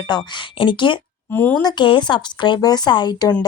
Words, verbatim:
കേട്ടോ. എനിക്ക് മൂന്ന് കെ സബ്സ്ക്രൈബേഴ്സ് ആയിട്ടുണ്ട്.